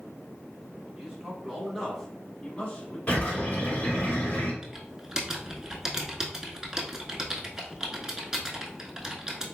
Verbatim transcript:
It's not long enough. You must.